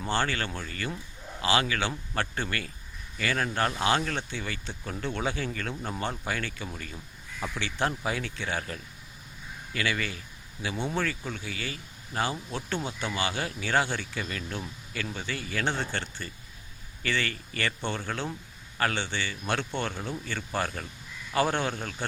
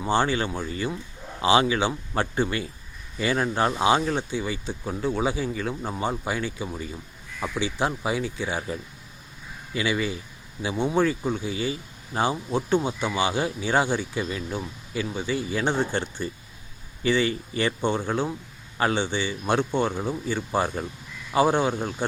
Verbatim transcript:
மாநில மொழியும் ஆங்கிலம் மட்டுமே. ஏனென்றால் ஆங்கிலத்தை வைத்துக்கொண்டு உலகெங்கிலும் நம்மால் பயணிக்க முடியும். அப்படித்தான் பயணிக்கிறார்கள். எனவே இந்த மும்மொழி கொள்கையை நாம் ஒட்டுமொத்தமாக நிராகரிக்க வேண்டும் என்பதே எனது கருத்து. இதை ஏற்பவர்களும் அல்லது மறுப்பவர்களும் இருப்பார்கள். அவரவர்கள் கருத்து